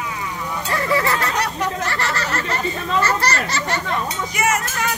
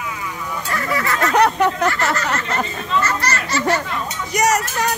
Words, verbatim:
Yes,